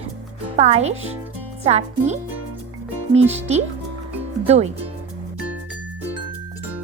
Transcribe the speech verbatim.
পায়েস, চাটনি, মিষ্টি, দই।